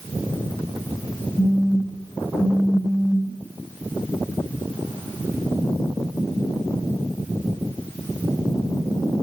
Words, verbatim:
(no speech)